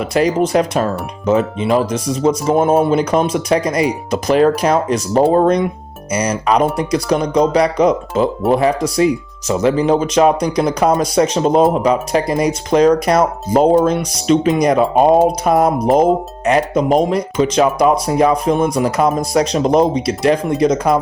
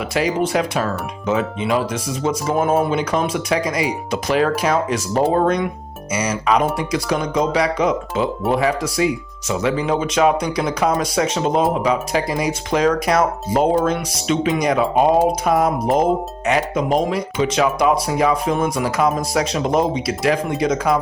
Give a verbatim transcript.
The tables have turned, but you know, this is what's going on when it comes to Tekken eight. The player count is lowering, and I don't think it's going to go back up, but we'll have to see. So let me know what y'all think in the comment section below about Tekken eight's player count lowering, stooping at an all-time low at the moment. Put y'all thoughts and y'all feelings in the comment section below. We could definitely get a conversation.